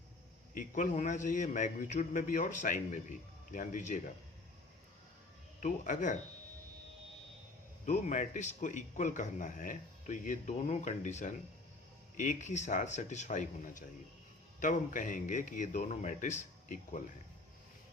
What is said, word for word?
Equal होना चाहिए magnitude में भी और साइन में भी, ध्यान दीजिएगा। तो अगर दो मैट्रिक्स को इक्वल करना है तो ये दोनों कंडीशन एक ही साथ सेटिस्फाई होना चाहिए, तब हम कहेंगे कि ये दोनों मैट्रिक्स इक्वल हैं।